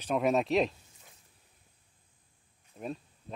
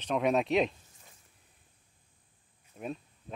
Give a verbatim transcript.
Estão vendo aqui, ó. Tá vendo?